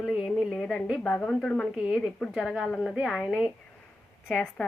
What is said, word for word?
ఏమీ లేదండి. భగవంతుడు మనకి ఏది ఎప్పుడు జరగాలన్నది ఆయనే చేస్తారు.